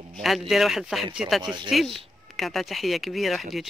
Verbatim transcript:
عاد دايره واحد صاحبتي طاتي ستيل كنعطيها تحيه كبيره، واحد اليوتيوب